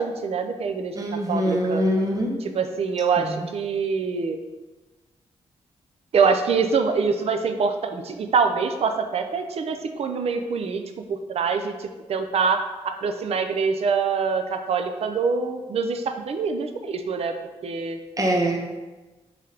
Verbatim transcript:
né, do que a Igreja Católica. Uhum. Tipo assim, eu acho que... Eu acho que isso, isso vai ser importante. E talvez possa até ter tido esse cunho meio político por trás de tipo, tentar aproximar a Igreja Católica do, dos Estados Unidos mesmo, né? Porque... É...